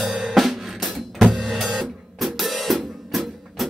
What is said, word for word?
(no speech)